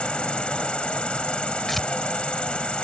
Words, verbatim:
(no speech)